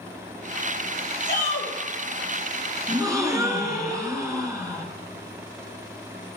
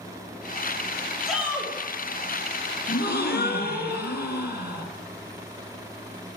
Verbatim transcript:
(no speech)